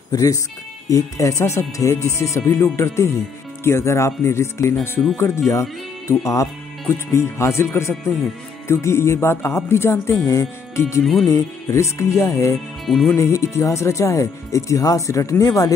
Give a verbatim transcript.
Risk एक ऐसा शब्द है जिससे सभी लोग डरते हैं कि अगर आपने रिस्क लेना शुरू कर दिया तो आप कुछ भी हासिल कर सकते हैं, क्योंकि ये बात आप भी जानते हैं कि जिन्होंने रिस्क लिया है उन्होंने ही इतिहास रचा है। इतिहास रटने वाले